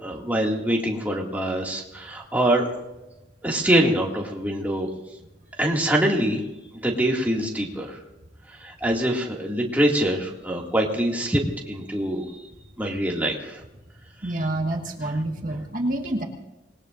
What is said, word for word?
uh, while waiting for a bus or staring out of a window, and suddenly the day feels deeper, as if literature uh, quietly slipped into my real life. Yeah, that's wonderful. And maybe that